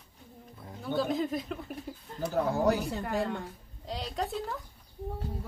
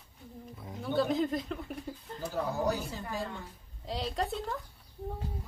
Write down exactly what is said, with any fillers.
Nunca, nunca me enfermo. ¿No trabajó hoy? ¿Se enferma? Eh, casi no. no.